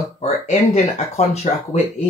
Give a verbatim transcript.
or ending a contract with